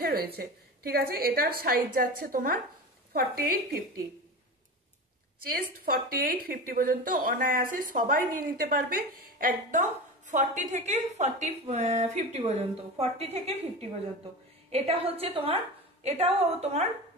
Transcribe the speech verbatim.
রয়েছে, ঠিক আছে। এটার সাইজ যাচ্ছে তোমার forty eight fifty, chest forty eight fifty পর্যন্ত অনায়াসে সবাই নিয়ে নিতে পারবে, একদম ফর্টি থেকে ফর্টি ফিফটি পর্যন্ত, ফর্টি থেকে ফিফটি পর্যন্ত। এটা হচ্ছে তোমার, এটাও তোমার